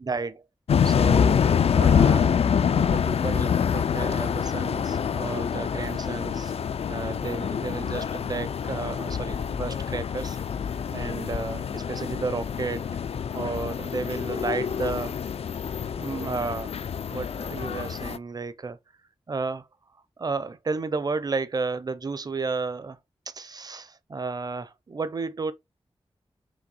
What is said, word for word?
died. So uh, the people from that uh, the sons or the grandsons, uh, they will, they will just crack uh, sorry burst crackers, and uh, especially the rocket, or they will light the mm, uh, what you are saying, like uh, uh, uh, tell me the word, like uh, the juice we are uh, what we told.